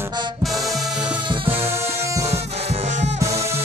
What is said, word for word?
(no speech)